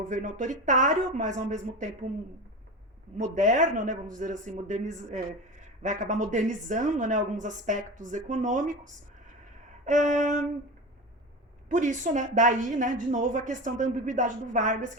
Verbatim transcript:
governo autoritário, mas ao mesmo tempo moderno, né, vamos dizer assim, moderniz, é, vai acabar modernizando, né, alguns aspectos econômicos. É, por isso, né, daí, né, de novo, a questão da ambiguidade do Vargas,